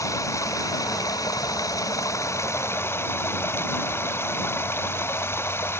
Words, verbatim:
(no speech)